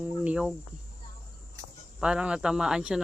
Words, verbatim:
niyog. Parang natamaan siya